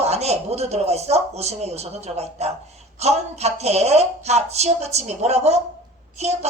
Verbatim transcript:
안에 모두 들어가 있어? 웃음의 요소도 들어가 있다. 건, 밭에, 밭, 시옷 받침이 뭐라고? 티읕